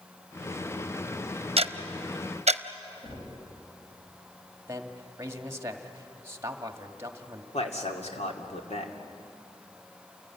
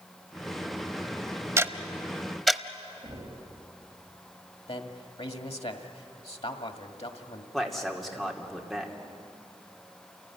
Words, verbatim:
Then, raising the staff, stopwatch on Delta One. Glad Cell was caught and put back.